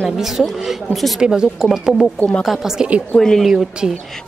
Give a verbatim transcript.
na biso mususu pe bazo koma po bokoma ka parce que ekwele lioti